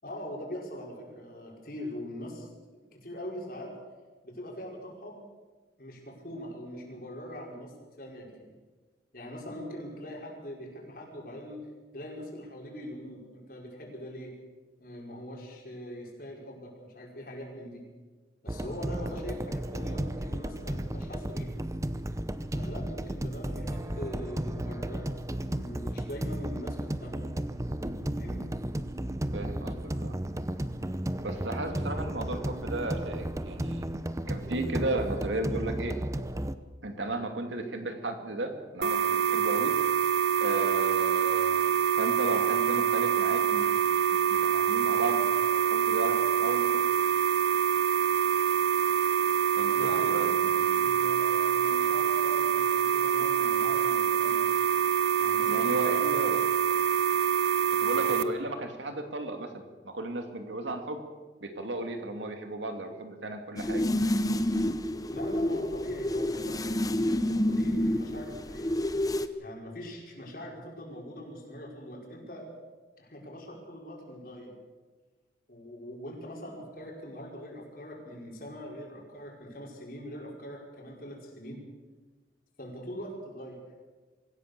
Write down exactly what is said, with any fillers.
اه وده بيحصل على فكره كتير، والناس كتير قوي ساعات بتبقى فيها نقاط حب مش مفهومه او مش مبرره عند ناس ثانيه كتير. يعني مثلا ممكن تلاقي حد بيحب حد وبعدين تلاقي الناس اللي حواليه بيقولوا انت بتحب ده ليه؟ آه، ما هوش آه، يستاهل حبك، مش عارف ايه حاجات من دي. بس هو انا انا شايف حاجات تانية ممكن الناس مش حاسه بيها. فلا ممكن تبقى في حاجات آه، مبرره ومش دايما الناس بتهتم. فاهمني؟ فاهم قصدك آه. بس حاسس بصراحة إن موضوع الحب ده يعني كان فيه كده نظرية بتقول لك إيه، أنت مهما كنت بتحب الحد ده، مهما كنت بتحبه أوي، آه، فأنت لو الحد ده مختلف معاك ومش مش مش متفاهمين مع بعض، الحب بيعرف يتطور. فأنت إيه رأيك في الحتة دي؟ مش عارف بصراحه الحته دي انا ممكن معاك عن كلامي. يعني يعني هو مثلا إيه اللي كنت بقول لك، يعني هو إيه اللي ما كانش في حد اتطلق مثلا؟ ما كل الناس متجوزة عن حب، بيتطلقوا ليه طالما هما بيحبوا بعض لو الحب فعلا كل حاجة؟ لا لا هو طبيعي، هو دي مشاعر طبيعية. يعني مفيش مشاعر بتفضل موجودة مستمرة طول الوقت. انت احنا كبشر طول الوقت بنتغير، و- وانت مثلا افكارك النهارده غير افكارك من سنة، غير افكارك من خمس سنين، غير افكارك كمان ثلاث سنين. فانت طول الوقت بتتغير.